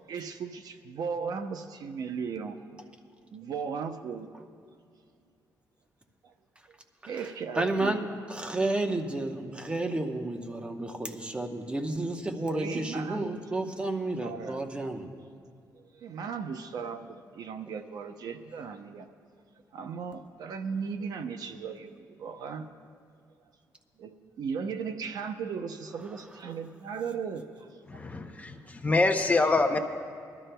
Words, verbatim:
اسپوکیچ واقعا واسه تیم ملی ایران واقعا خوب. ولی من خیلی دلم خیلی امیدوارم به خودش شاید میده. یه روز که قرعه کشی بود گفتم میره راجعه. من هم دوست دارم ایران بیاد وارد، جدی دارم میگم، اما دارم میبینم یه چیزایی واقعا ایران یه دونه کمپ درست حسابی واسه تیم نداره. مرسی آقا.